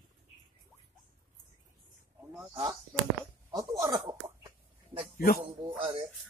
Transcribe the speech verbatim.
Ha? Ano? Ato araw. Nagpupungbuan eh.